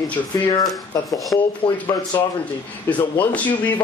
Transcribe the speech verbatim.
interfere. That's the whole point about sovereignty, is that once you leave